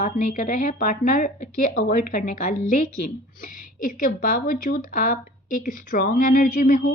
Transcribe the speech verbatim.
बात नहीं कर रहे हैं पार्टनर के अवॉइड करने का, लेकिन इसके बावजूद आप एक स्ट्रॉन्ग एनर्जी में हो,